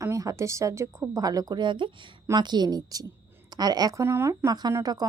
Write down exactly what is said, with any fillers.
আমি হাতের সাহায্যে খুব ভালো করে আগে মাখিয়ে নিচ্ছি। আর এখন আমার মাখানোটা